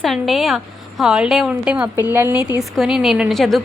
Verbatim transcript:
Sunday holiday ఉంటే మా పిల్లల్ని తీసుకొని నేను చదువు